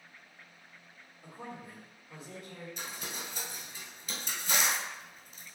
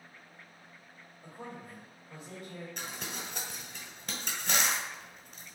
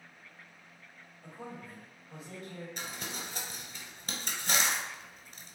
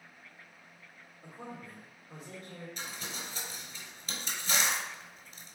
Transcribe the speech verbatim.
Accordingly, Hosea carried